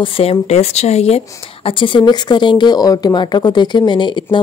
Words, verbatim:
Same taste चाहिए। अच्छे से मिक्स करेंगे और टमाटर को देखिए मैंने इतना